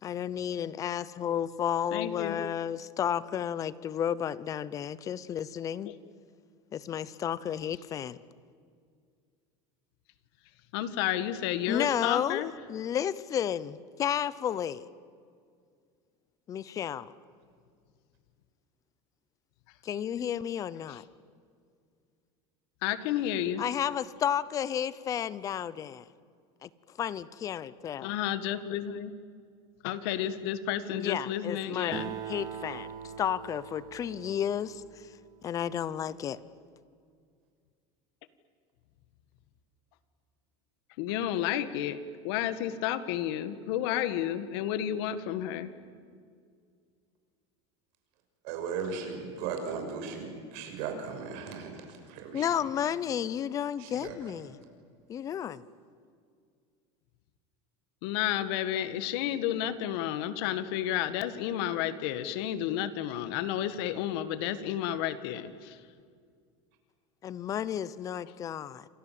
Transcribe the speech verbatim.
I don't need an asshole follower, stalker like the robot down there, just listening. It's my stalker hate fan. I'm sorry, you said you're no, a stalker? No, listen carefully. Michelle, can you hear me or not? I can hear you. I have a stalker hate fan down there. A funny character. Uh-huh, just listening. Okay, this this person just yeah, listening. Yeah, it's my yeah. hate fan. Stalker for three years, and I don't like it. You don't like it? Why is he stalking you? Who are you, and what do you want from her? Hey, whatever she got going through, she, she got coming. No, money, you don't get me. You don't. Nah, baby, she ain't do nothing wrong. I'm trying to figure out. That's Iman right there. She ain't do nothing wrong. I know it say Uma, but that's Iman right there. And money is not God.